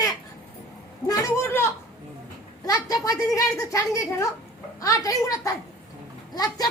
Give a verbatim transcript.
నడుగురులో లక్ష పద్దెనిమిది గాడితో ఛాలెంజ్ చేశాను. ఆ టైం కూడా వస్తాను. లక్ష